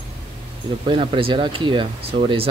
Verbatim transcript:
Y lo pueden apreciar aquí, vea, sobresale.